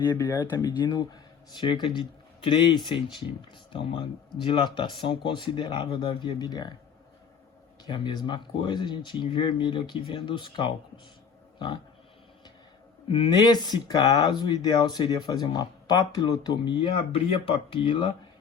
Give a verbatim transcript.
A via biliar está medindo cerca de três centímetros. Então, uma dilatação considerável da via biliar. Que é a mesma coisa, a gente em vermelho aqui vendo os cálculos, tá? Nesse caso, o ideal seria fazer uma papilotomia, abrir a papila